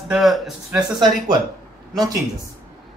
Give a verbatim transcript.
the stresses are equal, no changes.